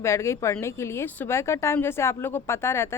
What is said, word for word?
बैठ गई पढ़ने के लिए। सुबह का टाइम जैसे आप लोग को पता रहता है